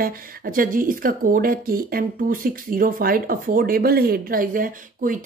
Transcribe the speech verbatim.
है। अच्छा जी, इसका कोड है के M to six zero five. Affordable hair ड्राइज है, कोई